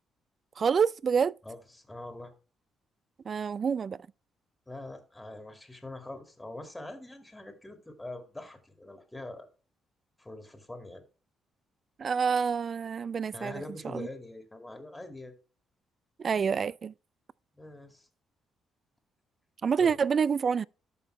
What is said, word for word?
خالص بجد. خالص اه والله. آه، موهومة بقى. لا لا آه، ما اشتكيش منها خالص، او بس عادي يعني، في حاجات كده بتبقى بتضحك يعني، انا بحكيها فور فور فن يعني. آه، ربنا يعني يساعدك حاجات ان مش شاء الله. مضايقاني يعني، فاهم حاجة؟ عادي يعني. ايوه ايوه. بس. عامة طب ربنا يكون في عونها.